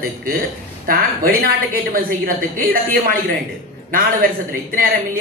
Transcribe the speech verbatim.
தான் வெளிநாட்டுக்கு ஏற்றுமதி செய்யறதுக்கு இதை தீர்மானிக்கிறேன் நாலு வருஷத்துல இத்தனை மில்லியன்